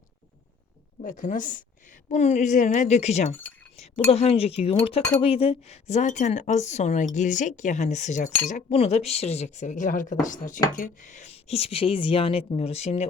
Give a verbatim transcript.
Bakınız. Bunun üzerine dökeceğim. Bu daha önceki yumurta kabıydı. Zaten az sonra gelecek ya hani sıcak sıcak. Bunu da pişirecek sevgili arkadaşlar. Çünkü hiçbir şeyi ziyan etmiyoruz. Şimdi